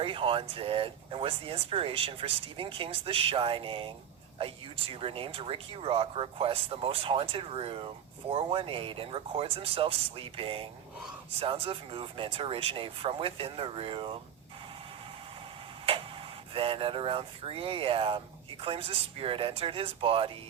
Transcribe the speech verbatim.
Very haunted. And was the inspiration for Stephen King's The Shining. A YouTuber named Ricky Rock requests the most haunted room, four one eight, and records himself sleeping. Sounds of movement originate from within the room. Then, at around three a m, he claims a spirit entered his body.